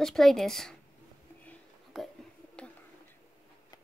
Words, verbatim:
Let's play this.